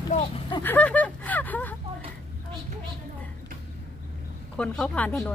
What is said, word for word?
คนเขาผ่านถนน